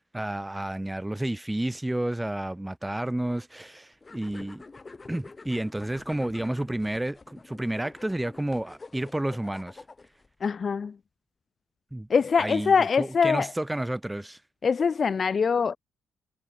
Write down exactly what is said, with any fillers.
a, a dañar los edificios, a matarnos. Y, y entonces como, digamos, su primer, su primer acto sería como ir por los humanos. Ajá. Esa, esa, Ahí, ¿qué nos esa, toca a nosotros? ese escenario